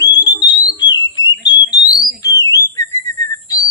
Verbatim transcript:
(no speech)